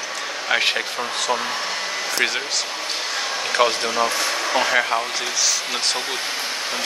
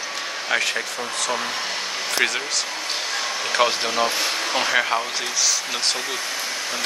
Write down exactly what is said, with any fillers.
I checked from some freezers because the one on her house is not so good. And